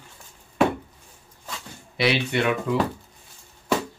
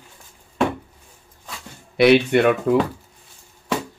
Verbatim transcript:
eight zero two